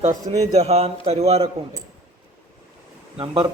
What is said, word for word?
Tasni Jahan Karuvarakundu. Number